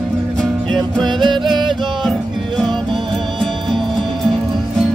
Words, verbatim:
¿Quién puede negar?